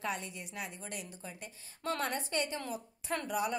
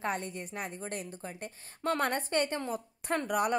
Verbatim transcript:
ఖాళీ చేసిన. అది కూడా ఎందుకంటే మా మనస్వి అయితే మొత్తం డ్రాలో